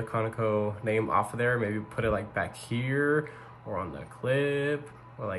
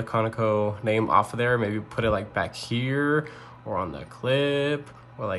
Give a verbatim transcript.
the Conoco name off of there, maybe put it like back here or on the clip or like